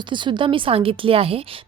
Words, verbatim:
ती सुद्धा मी सांगितली आहे.